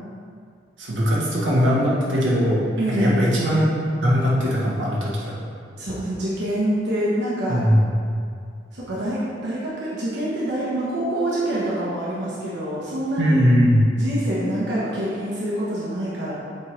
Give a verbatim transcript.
そう、部活とかも頑張ってたけど、なんかやっぱ一番頑張ってたかも、あの時が。そう、受験ってなんか、うん。そっか、大大学受験ってだいま、高校受験とかもありますけど、そんなうんにうん。人生で何回も経験することじゃないから